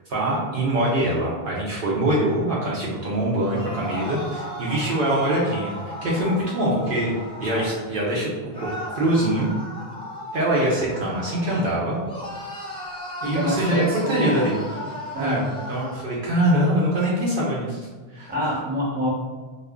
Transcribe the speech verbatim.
Tá? E molhe ela. A gente foi, molhou, a, ca- tipo, tomou um banho com a camisa e vestiu ela molhadinha. Que aí foi muito bom, porque já, es- já deixa o corpo friozinho, ela ia secando assim que andava e Fica mais você já ia protegendo fresquinho, ali. né? É, É. então eu falei, caramba, eu nunca nem pensava nisso. Ah, uma, uma